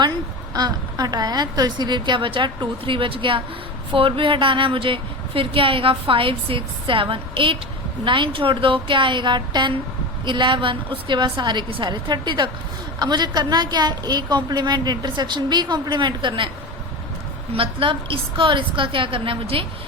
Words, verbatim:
One हटाया तो इसीलिए क्या बचा, टू थ्री बच गया। फोर भी हटाना है मुझे, फिर क्या आएगा, five six seven eight, nine छोड़ दो, क्या आएगा, टेन इलेवन, उसके बाद सारे के सारे थर्टी तक। अब मुझे करना क्या है, A complement intersection B complement करना है, मतलब इसका और इसका क्या करना है मुझे